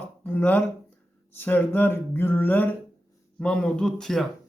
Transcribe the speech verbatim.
Akpınar, Serdar Güller, Mamudu Tia.